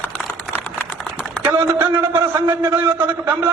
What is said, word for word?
ಕೆಲವೊಂದು ಕನ್ನಡ ಪರ ಸಂಘಟನೆಗಳು ಇವತ್ತು ಅದಕ್ಕೆ ಬೆಂಬಲ